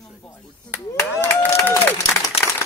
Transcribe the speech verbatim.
on board.